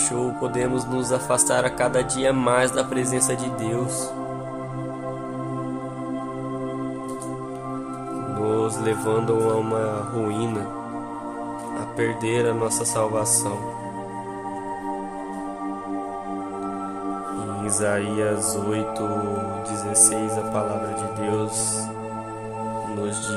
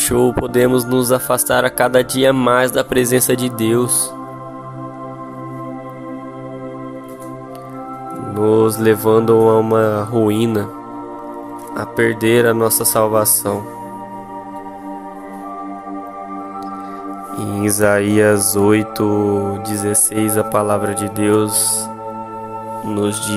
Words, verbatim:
Show, podemos nos afastar a cada dia mais da presença de Deus, nos levando a uma ruína, a perder a nossa salvação. Em Isaías oito, dezesseis, a palavra de Deus nos diz: